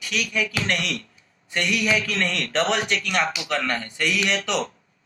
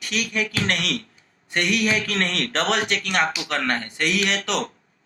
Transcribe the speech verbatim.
ठीक है कि नहीं, सही है कि नहीं, डबल चेकिंग आपको करना है। सही है तो